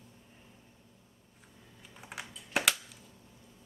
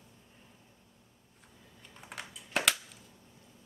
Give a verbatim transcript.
(no speech)